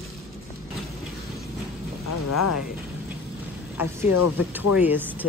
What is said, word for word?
All right. I feel victorious today.